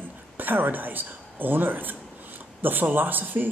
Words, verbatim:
paradise on earth. The philosophy